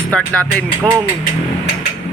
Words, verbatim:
Start natin kung